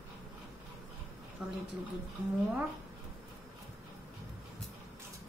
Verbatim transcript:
a little bit more.